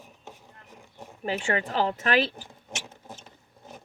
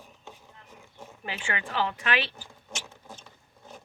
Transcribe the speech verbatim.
Make sure it's all tight.